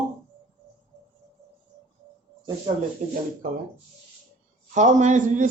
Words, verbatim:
Check कर लेते क्या लिखा हुआ है। How many cities